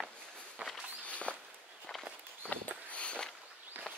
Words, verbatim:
(no speech)